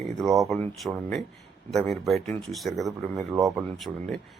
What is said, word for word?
ఇది లోపల నుంచి చూడండి. ఇంత మీరు బయట నుంచి చూసారు కదా, ఇప్పుడు మీరు లోపల నుంచి చూడండి.